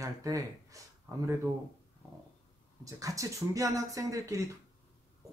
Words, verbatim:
할 때 아무래도 어 이제 같이 준비하는 학생들끼리